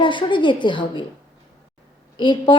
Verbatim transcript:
আসরে যেতে হবে। এরপর